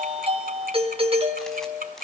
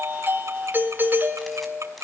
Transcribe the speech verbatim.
(no speech)